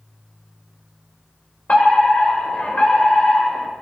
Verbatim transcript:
(no speech)